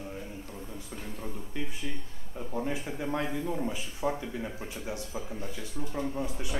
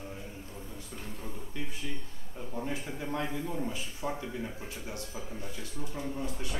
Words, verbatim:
studiu introductiv și pornește de mai din urmă și foarte bine procedează făcând acest lucru. În nouă sute